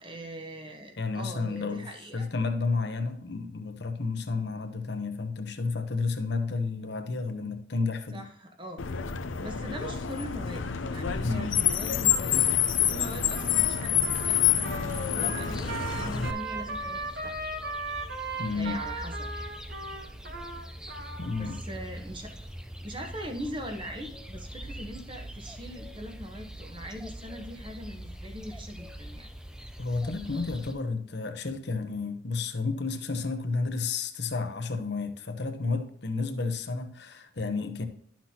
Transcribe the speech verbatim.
اه. يعني آه، مثلا هي دي لو شلت حقيقة. مادة معينة متراكمة مثلا مع مادة تانية، فأنت مش هينفع تدرس المادة اللي بعديها غير لما تنجح في دي. صح اه. بس ده مش في كل المواد، يعني في بعض المواد مختلفة، في مواد اصلا مفيش حاجة بتفتح، في مواد تانية في مواد تانية لازم حاجة بتفتحها. فهي على مم. حسب. بس مم. آه، مش مش عارفة هي ميزة ولا عيب، بس فكرة ان انت تشيل ثلاث مواد فوق معاد السنة دي حاجة بالنسبة لي وحشة جدا يعني. هو تلات مواد يعتبر انت شلت يعني. بص، ممكن نسبة السنة السنة كلها ندرس تسع عشر مواد، فتلات مواد بالنسبة للسنة يعني